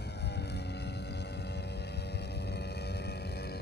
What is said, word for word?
(no speech)